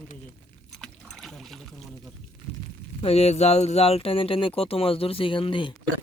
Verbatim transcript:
আগে জাল জাল টেনে টেনে কত মাছ ধরছি এখান দিয়ে।